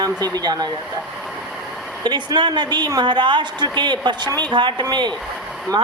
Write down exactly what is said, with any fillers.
नाम से भी जाना जाता है। कृष्णा नदी महाराष्ट्र के पश्चिमी घाट में